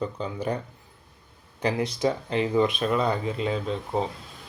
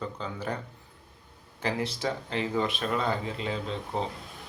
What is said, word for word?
ಬೇಕು ಅಂದರೆ ಕನಿಷ್ಠ ಐದು ವರ್ಷಗಳ ಆಗಿರಲೇಬೇಕು.